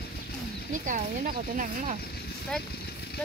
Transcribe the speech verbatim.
Ni cào nó còn chỗ nặng mà.